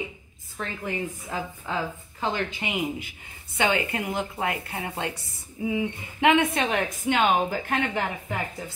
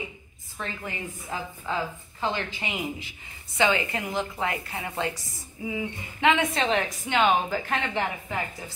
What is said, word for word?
sprinklings of, of color change. So it can look like kind of like, not necessarily like snow, but kind of that effect of